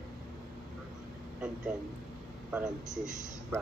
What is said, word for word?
and then parenthesis bracket.